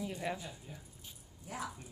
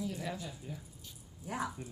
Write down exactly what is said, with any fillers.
You have. Yeah. Yeah.